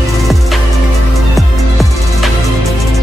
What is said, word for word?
(no speech)